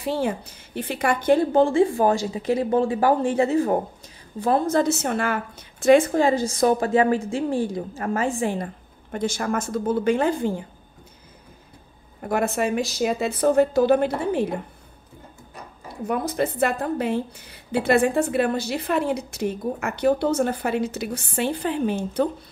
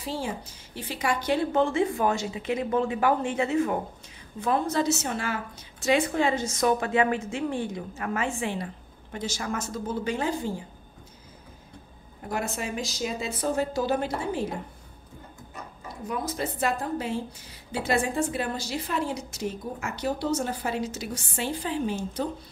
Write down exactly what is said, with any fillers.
e ficar aquele bolo de vó, gente, aquele bolo de baunilha de vó. Vamos adicionar três colheres de sopa de amido de milho, a maisena, para deixar a massa do bolo bem levinha. Agora só é mexer até dissolver todo o amido de milho. Vamos precisar também de trezentas gramas de farinha de trigo. Aqui eu tô usando a farinha de trigo sem fermento.